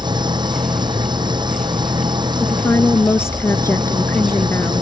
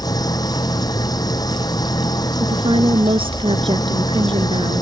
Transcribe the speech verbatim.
The final, most abject and cringing vow